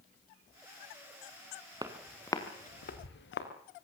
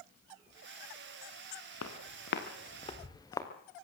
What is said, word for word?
(no speech)